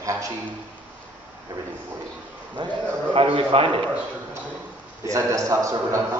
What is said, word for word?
Apache, everything for you. Nice. How do we find it? It's at desktop server dot com.